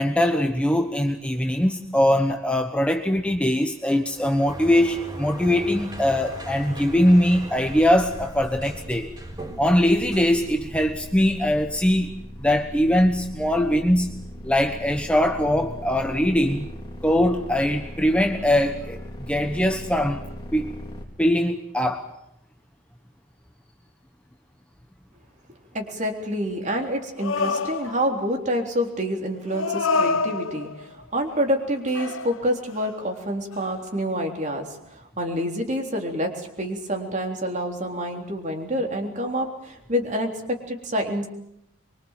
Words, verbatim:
mental review in evenings on uh, productivity days. It's a motivation motivating uh, and giving me ideas uh, for the next day. On lazy days it helps me uh, see that even small wins like a short walk or reading code I prevent uh, gadgets from pi- piling up. Exactly, and it's interesting how both types of days influences creativity. On productive days, focused work often sparks new ideas. On lazy days, a relaxed pace sometimes allows the mind to wander and come up with unexpected si-